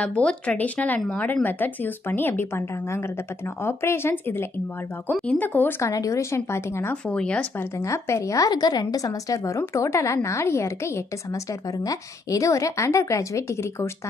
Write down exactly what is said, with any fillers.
Both traditional and modern methods use பண்ணி எப்படி பண்ணுறாங்கிறத பற்றின ஆப்ரேஷன்ஸ் இதில் இன்வால்வ் ஆகும். இந்த கோர்ஸ்க்கான டியூரேஷன் பார்த்தீங்கன்னா ஃபோர் இயர்ஸ் வருதுங்க. பெர் இயருக்கு ரெண்டு செமஸ்டர் வரும். டோட்டலாக நாலு இயருக்கு எட்டு செமஸ்டர் வருங்க. இது ஒரு அண்டர் கிராஜுவேட் டிகிரி கோர்ஸ் தான்.